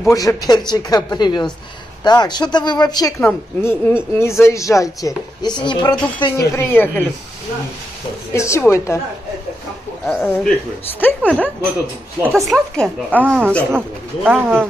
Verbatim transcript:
Больше перчика привез. Так, что-то вы вообще к нам не, не, не заезжайте. Если не продукты не приехали. Из чего это? С тыквы, да? Это сладкое? А, сладкое. Ага.